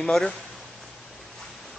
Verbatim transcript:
motor?